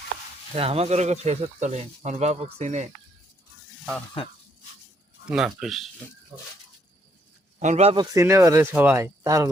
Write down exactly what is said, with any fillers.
আমাকে ফেসত তলে আমার বাপক চিনে না ফেস আমার বাপক চিনে সবাই তার